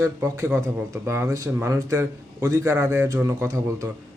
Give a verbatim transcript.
পক্ষে কথা বলতো, বাংলাদেশের মানুষদের অধিকার আদায়ের জন্য কথা বলতো।